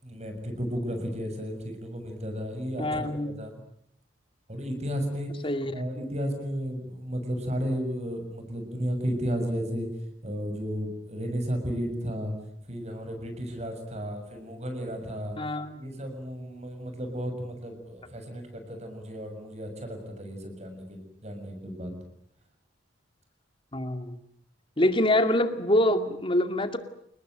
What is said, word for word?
Map की topography जैसा सीखने को मिलता था, ये अच्छा लगता हाँ था। और इतिहास में सही है। अ, इतिहास में मतलब सारे अ, मतलब दुनिया के इतिहास जैसे अ, जो रेनेसा पीरियड था, फिर हमारे ब्रिटिश राज था, फिर मुगल एरा था, हाँ ये सब मु- म- मतलब बहुत मतलब फैसिनेट करता था मुझे, और मुझे अच्छा लगता था ये सब जानने के जानने के बाद। हाँ लेकिन यार मतलब वो मतलब मैं तो